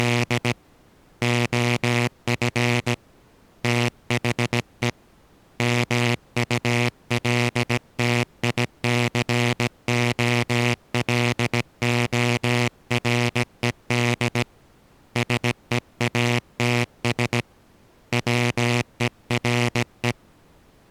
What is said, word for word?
(no speech)